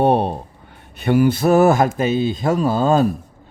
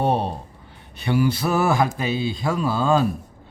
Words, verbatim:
형서 할 때 이 형은